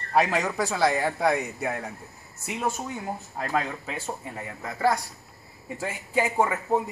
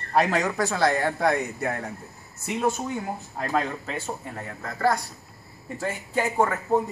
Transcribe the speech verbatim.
hay mayor peso en la llanta de, de adelante. Si lo subimos, hay mayor peso en la llanta de atrás. Entonces, ¿qué corresponde?